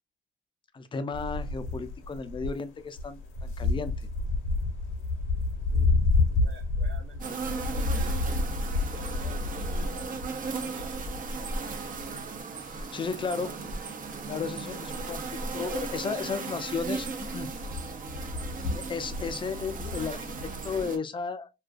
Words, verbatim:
al tema geopolítico en el Medio Oriente que es tan, tan caliente. Realmente. Sí, sí, claro, claro, es, eso, es un conflicto. Esa, esas naciones, es, ese, el, el arquitecto de esa